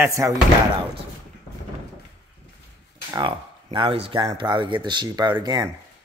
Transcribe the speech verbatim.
That's how he got out. Oh, now he's gonna probably get the sheep out again.